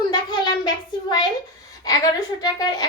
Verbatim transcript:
দেখালাম ব্যাক্সি অয়েল এগারোশো টাকার